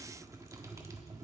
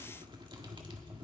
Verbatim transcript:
(no speech)